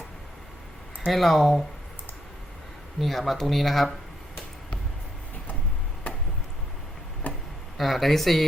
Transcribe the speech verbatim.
ให้เรานี่ครับมาตรงนี้นะครับอ่าไดซี